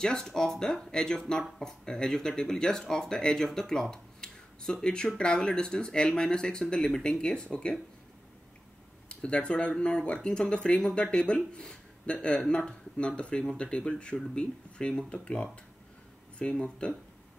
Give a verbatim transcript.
just off the edge of not of uh, edge of the table, just off the edge of the cloth. So it should travel a distance L minus X in the limiting case. Okay, so that's what I'm now working from the frame of the table. The uh, not not the frame of the table, should be frame of the cloth, frame of the